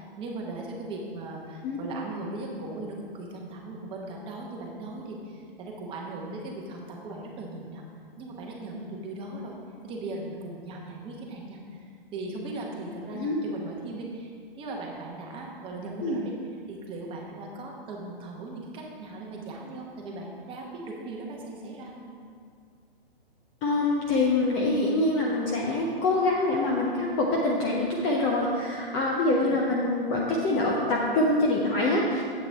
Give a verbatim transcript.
Nếu mà để cho cái việc mà, gọi là, Ừm. ảnh hưởng đến giấc ngủ thì nó cực kỳ căng thẳng, còn bên cạnh đó như bạn nói thì là nó cũng ảnh hưởng đến cái việc học tập của bạn rất là nhiều đó, nhưng mà bạn đã nhận được điều đó rồi. Thế thì bây giờ mình cùng nhau giải quyết cái này nha. Thì không biết là thì thật ra nha, cho Ừm. mình hỏi thêm đi, nếu mà bạn bạn đã, gọi là, nhận biết rồi đi, Ừm. thì liệu bạn đã có từng thử những cái cách nào để mà giảm đi hông? Tại vì bạn đã biết được cái điều đó đang sẽ xảy ra. Ờm, thì mình nghĩ dĩ nhiên là mình sẽ cố gắng để mà mình khắc phục cái tình trạng này trước đây rồi. Ờ, ví dụ như là mình bật cái chế độ tập trung trên điện thoại á.